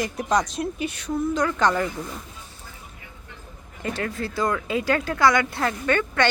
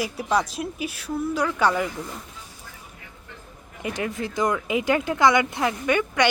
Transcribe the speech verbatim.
দেখতে পাচ্ছেন কি সুন্দর কালারগুলো। এটার ভিতর এইটা একটা কালার থাকবে, প্রায়